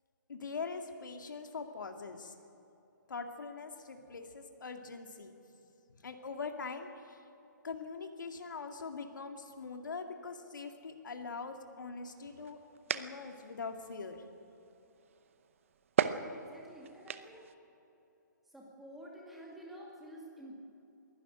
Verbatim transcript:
There is patience for pauses. Thoughtfulness replaces urgency. And over time, communication also becomes smoother because safety allows honesty to emerge without fear. Exactly. And I think support in healthy love feels